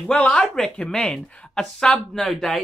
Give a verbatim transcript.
Well, I'd recommend a sub no date